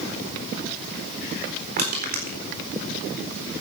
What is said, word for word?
(no speech)